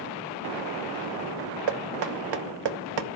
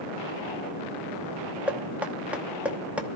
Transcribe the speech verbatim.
(no speech)